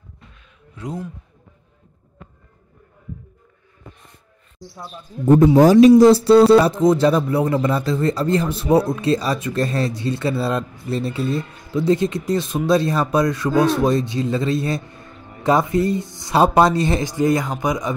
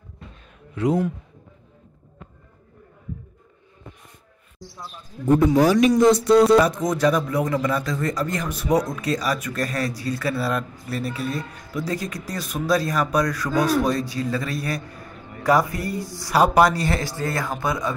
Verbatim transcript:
Room. Good morning दोस्तों, रात को ज़्यादा ब्लॉग न बनाते हुए अभी हम सुबह उठ के आ चुके हैं झील का नज़ारा लेने के लिए। तो देखिए कितनी सुंदर यहाँ पर सुबह सुबह झील लग रही है। काफ़ी साफ पानी है इसलिए यहाँ पर अभी